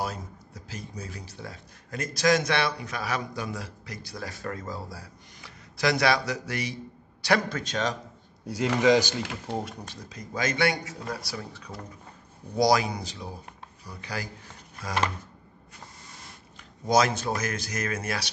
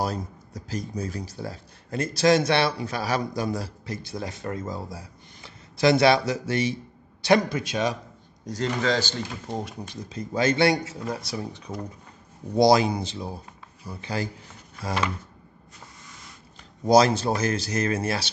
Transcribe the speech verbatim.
time the peak moving to the left. And it turns out, in fact I haven't done the peak to the left very well there, turns out that the temperature is inversely proportional to the peak wavelength, and that's something that's called Wien's law. Okay, um, Wien's law here is here in the